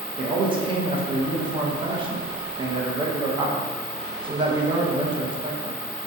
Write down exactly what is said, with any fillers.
They always came after a uniform fashion and at a regular hour, so that we learned when to expect them.